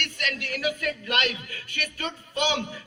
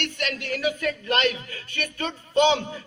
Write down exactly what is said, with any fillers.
and the innocent life. She stood firm.